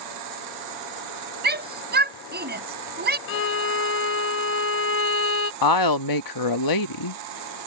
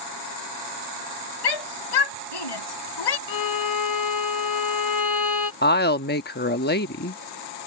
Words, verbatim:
I'll make her a lady.